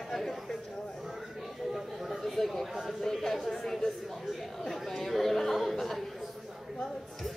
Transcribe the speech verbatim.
It's like I just see this month now if I ever go to Halifax. Well, it's